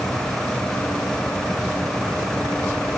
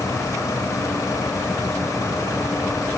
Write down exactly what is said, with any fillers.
(no speech)